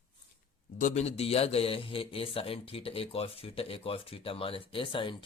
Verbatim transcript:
दो बिंदु दिया गया है, ए साइन थीटा ए कॉस थीटा ए कॉस थीटा माइनस ए साइन